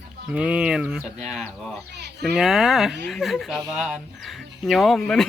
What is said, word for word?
นี่สัญญาบ่สัญญาสาบานยอมตัวนี้